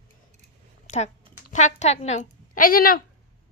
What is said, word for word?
থাক থাক থাক নাও, এই যে নাও।